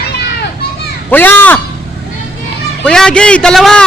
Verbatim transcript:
Kuya! Kuya, Gay, dalawa!